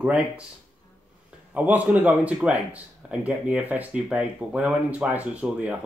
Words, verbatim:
Greggs. I was going to go into Greggs and get me a festive bag, but when I went into Iceland, saw the